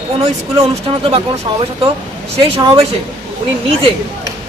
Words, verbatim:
কোনো স্কুলে অনুষ্ঠান হতো বা কোনো সমাবেশ হতো, সেই সমাবেশে উনি নিজে